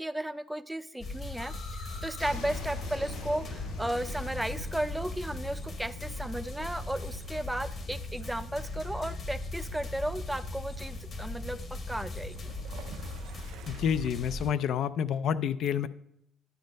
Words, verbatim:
कि अगर हमें कोई चीज़ सीखनी है, तो स्टेप बाय स्टेप पहले उसको अ, समराइज़ कर लो कि हमने उसको कैसे समझना है और उसके बाद एक एग्ज़ाम्पल्स करो और प्रैक्टिस करते रहो तो आपको वो चीज़ अ, मतलब पक्का आ जाएगी। जी, जी, मैं समझ रहा हूँ, आपने बहुत डिटेल में